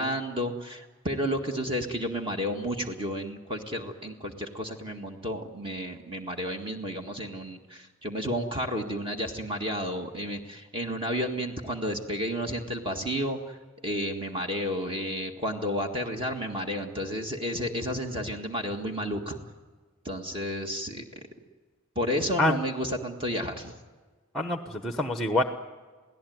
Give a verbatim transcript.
manejando, pero lo que sucede es que yo me mareo mucho. Yo en cualquier, en cualquier cosa que me monto me, me mareo ahí mismo. Digamos, en un, yo me subo a un carro y de una ya estoy mareado. En, en un avión, cuando despegue y uno siente el vacío, eh, me mareo. Eh, cuando va a aterrizar, me mareo. Entonces, ese, esa sensación de mareo es muy maluca. Entonces, eh, por eso no Ah, me gusta tanto viajar. ah, no, pues entonces estamos igual.